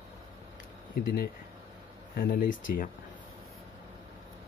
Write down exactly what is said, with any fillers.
ഇതിനെ അനലൈസ് ചെയ്യാം.